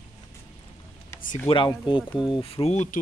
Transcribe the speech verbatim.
segurar um pouco o fruto.